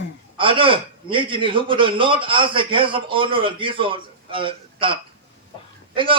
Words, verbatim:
Other meeting who would not ask the case of honor and this or uh, that.